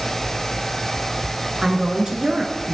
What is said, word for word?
I'm going to Europe.